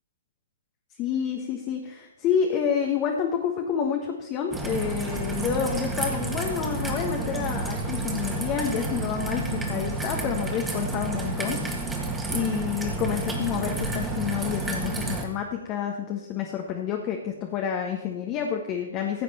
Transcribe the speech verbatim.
Sí, sí, sí. Sí, eh, igual tampoco fue como mucha opción. Eh, yo, yo estaba como, bueno, me voy a meter a, a esta ingeniería, ya si me va mal, pues ahí está, pero me voy a esforzar un montón. Y comencé como a ver que casi no había como muchas matemáticas, entonces me sorprendió que, que esto fuera ingeniería, porque a mí se